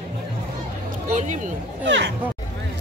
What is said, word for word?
Olivno.